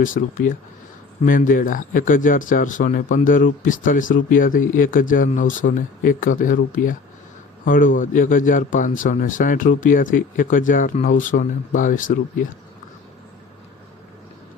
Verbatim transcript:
વીસ રૂપિયા। મેંદેડા એક હજાર ચારસો ને પંદર પિસ્તાલીસ રૂપિયાથી એક હજાર નવસો ને એકોતેર રૂપિયા। હળવદ એક હજાર પાંચસો ને સાઠ રૂપિયાથી એક હજાર નવસો ને બાવીસ રૂપિયા।